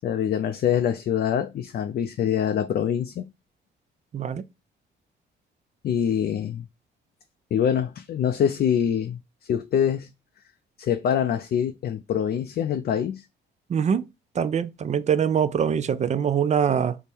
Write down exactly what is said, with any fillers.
O sea, Villa Mercedes la ciudad y San Luis sería la provincia. Vale. Y, y bueno, no sé si, si ustedes separan así en provincias del país. Ujú. También, también tenemos provincias, tenemos una,